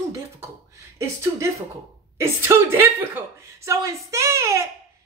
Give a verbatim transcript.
too difficult. It's too difficult. It's too difficult. So instead,